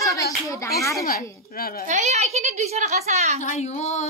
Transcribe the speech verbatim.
দাঙাৰ আছে ৰ ৰ এই আইখিনি দুইশ টাকা চা আইও